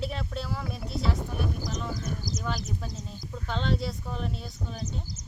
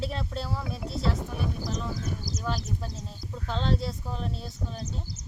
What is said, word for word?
అడిగినప్పుడేమో మేము తీసేస్తాం మీ పొలం ఉంది వాళ్ళకి ఇబ్బంది. ఇప్పుడు పొలాలు చేసుకోవాలని వేసుకోవాలంటే